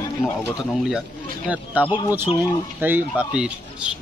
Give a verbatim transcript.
কোনো অগত নংলিয়া তাবক booth সুং tai baki